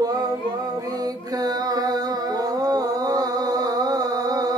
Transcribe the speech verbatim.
وبك